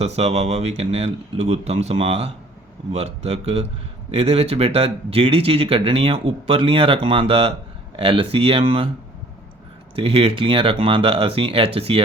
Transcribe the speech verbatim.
ਸੱਸਾ ਵਾਵਾ ਵੀ ਕਹਿੰਦੇ ਆ ਲਘੁੱਤਮ ਸਮਾਵਰਤਕ। ਇਹਦੇ ਵਿੱਚ ਬੇਟਾ ਜਿਹੜੀ ਚੀਜ਼ ਕੱਢਣੀ ਆ ਉੱਪਰਲੀਆਂ ਰਕਮਾਂ ਦਾ ਐਲ ਸੀ ਐਮ ਅਤੇ ਹੇਠਲੀਆਂ ਰਕਮਾਂ ਦਾ ਅਸੀਂ ਐਚ ਸੀ